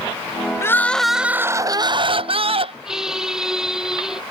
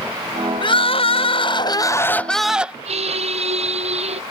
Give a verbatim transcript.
(no speech)